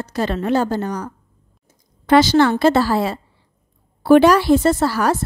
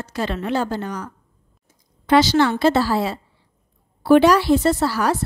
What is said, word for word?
කරනු ලබනවා. ප්‍රශ්න අංක දහය. කුඩා හිස සහ